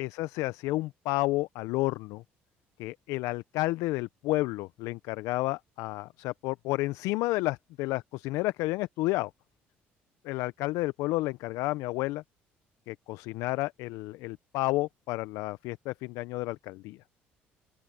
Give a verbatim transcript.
Esa se hacía un pavo al horno que el alcalde del pueblo le encargaba a o sea, por por encima de las de las cocineras que habían estudiado, el alcalde del pueblo le encargaba a mi abuela que cocinara el el pavo para la fiesta de fin de año de la alcaldía.